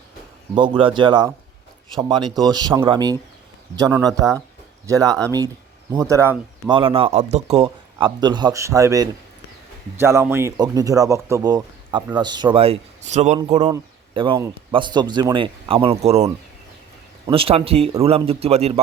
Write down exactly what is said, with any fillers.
বগুড়া জেলা সম্মানিত সংগ্রামী জননেতা জেলা আমির মোহতারাম মাওলানা অধ্যক্ষ আব্দুল হক সাহেবের জ্বালাময়ী অগ্নিঝরা বক্তব্য আপনারা সবাই শ্রবণ করুন এবং বাস্তব জীবনে আমল করুন। অনুষ্ঠানটি রুলাম যুক্তিবাদীর